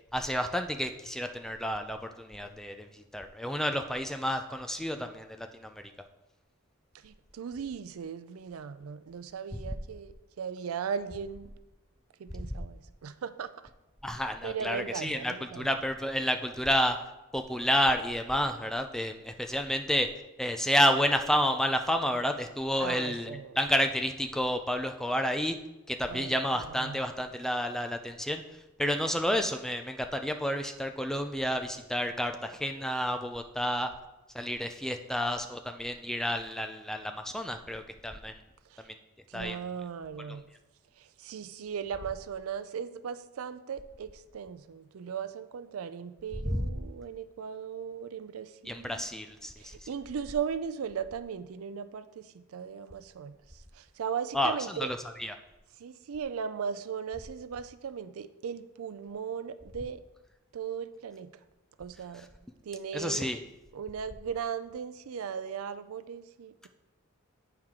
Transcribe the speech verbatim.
hace bastante que quisiera tener la, la oportunidad de, de visitar. Es uno de los países más conocidos también de Latinoamérica. Tú dices, mira, no, no sabía que, que había alguien que pensaba eso. Ajá, no, claro que sí, en la cultura, en la cultura popular y demás, ¿verdad? Eh, especialmente, eh, sea buena fama o mala fama, ¿verdad? Estuvo ah, el sí. tan característico Pablo Escobar ahí, que también llama bastante, bastante la, la, la atención. Pero no solo eso, me, me encantaría poder visitar Colombia, visitar Cartagena, Bogotá, salir de fiestas o también ir al, al, al Amazonas, creo que también, también está bien en Claro. Colombia. Sí, sí, el Amazonas es bastante extenso. Tú lo vas a encontrar en Perú, en Ecuador, en Y en Brasil. Brasil, sí, sí, sí. Incluso Venezuela también tiene una partecita de Amazonas. O sea, Ah, eso no básicamente, lo sabía. sí, sí, el Amazonas es básicamente el pulmón de todo el planeta. O sea, Eso tiene sí, una gran densidad de árboles y